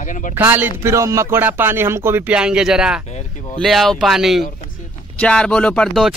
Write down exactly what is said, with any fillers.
खालिद फिरो मकोड़ा पानी हमको भी पियाएंगे जरा, ले आओ पानी। चार बोलो पर दो